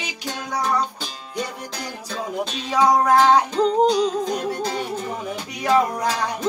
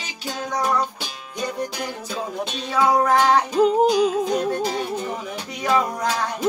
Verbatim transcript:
Making love, everything's gonna be alright. Everything's gonna be alright.